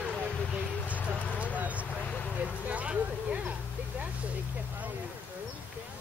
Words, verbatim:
Remember they used stuff last spring? Yeah, exactly. They kept all that.